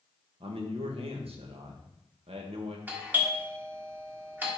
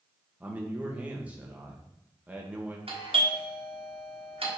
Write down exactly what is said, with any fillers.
"I'm in your hands," said I. I had no